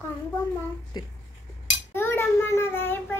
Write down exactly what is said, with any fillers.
కొంగమ్మ చూడమ్మ నాదైపోయింది.